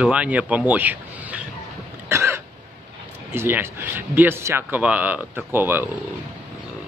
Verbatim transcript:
желание помочь. Извиняюсь, без всякого такого